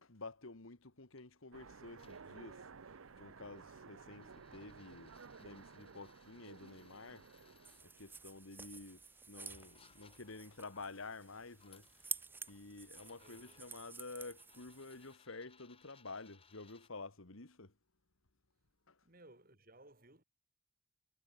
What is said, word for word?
bateu muito com o que a gente conversou esses dias, de um caso recente que teve da M C Pipoquinha e do Neymar, a questão deles não, não quererem trabalhar mais, né? E é uma coisa chamada curva de oferta do trabalho. Já ouviu falar sobre isso? Meu, eu já ouvi o